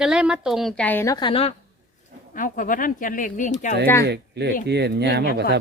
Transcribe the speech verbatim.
ก็เลยมาตรงใจเนาะค่ะเนาะเอาข่อยบ่ทันเขียนเลขวิ่งเจ้าจ้ะเลขเลขที่ย่ามาประทับ